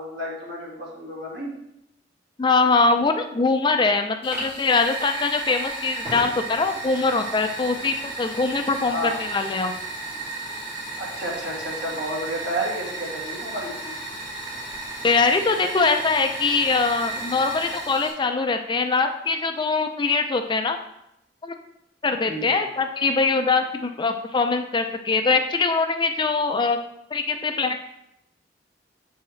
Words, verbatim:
Like तुम्हें जो पसंद होगा नहीं। हाँ हाँ, वो ना घूमर है, मतलब जैसे राजस्थान का जो फेमस चीज डांस होता है ना, वो घूमर होता है, तो उसी को घूमर परफॉर्म करने हाँ। वाले हैं हम। अच्छा अच्छा अच्छा अच्छा, बहुत बढ़िया। तैयारी कैसे कर रही हो तुम्हारी इसकी? तैयारी तो देखो ऐसा है कि नॉर्मली तो कॉलेज चालू रहते हैं, लास्ट के जो दो पीरियड्स होते हैं ना वो कर देते हैं हम्म। ताकि भाई वो डांस की परफॉर्मेंस कर सके। तो एक्चुअली उन्होंने ये जो अ, तरीके से प्लान